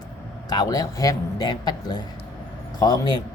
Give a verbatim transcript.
เก่าแล้วแห้งแดงปัดเลยทองเนี่ย